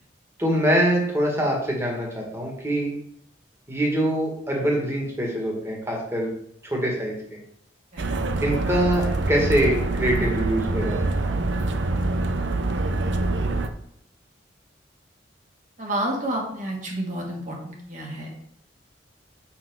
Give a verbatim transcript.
तो मैं थोड़ा-सा आपसे जानना चाहता हूँ कि ये जो अर्बन ग्रीन स्पेसेस होते हैं, खासकर छोटे साइज़ के, इनका कैसे क्रिएटिवली यूज़ किया जाता है? सवाल तो आपने एक्चुअली बहुत इम्पोर्टेंट किया है।